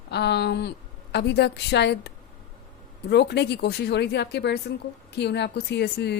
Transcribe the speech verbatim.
अभी तक शायद रोकने की कोशिश हो रही थी आपके पर्सन को कि उन्हें आपको सीरियसली